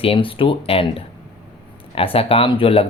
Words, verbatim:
sems to and, ऐसा काम जो लग